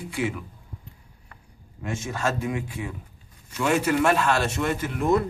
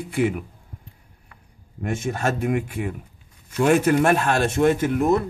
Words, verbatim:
كيلو، ماشي لحد مية كيلو. شوية الملح على شوية اللون